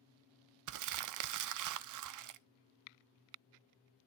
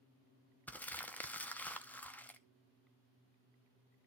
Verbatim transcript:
(no speech)